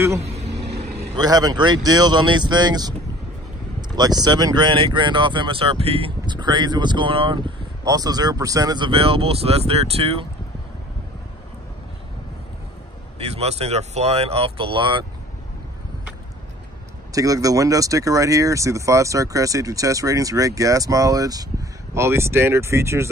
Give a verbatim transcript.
We're having great deals on these things. Like seven grand, eight grand off M S R P. It's crazy what's going on. Also zero percent is available, so that's there too. These Mustangs are flying off the lot. Take a look at the window sticker right here. See the five star Crash Safety Test ratings, great gas mileage, all these standard features.